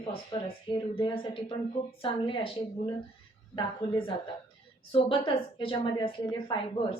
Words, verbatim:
Phosphorus हे हृदयासाठी पण खूप चांगले असे गुण दाखवले जातात. सोबतच याच्यामध्ये असलेले फायबर्स